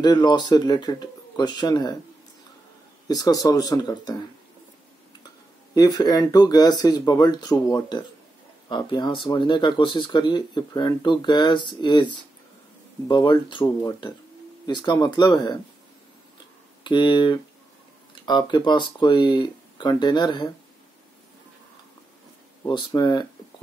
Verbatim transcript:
Law से related question है, इसका सॉल्यूशन करते हैं। If N to gas is bubbled through water, आप यहां समझने का कोशिश करिए। If N to gas is bubbled through water, इसका मतलब है कि आपके पास कोई कंटेनर है, उसमें